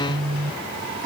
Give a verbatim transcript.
(no speech)